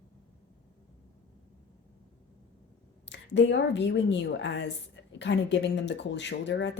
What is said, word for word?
They are viewing you as kind of giving them the cold shoulder at